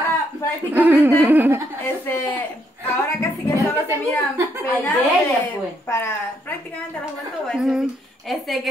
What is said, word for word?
Ah, prácticamente, este, ahora casi que solo se miran peinados pues. Para prácticamente la juventud, va a decir así. Este, que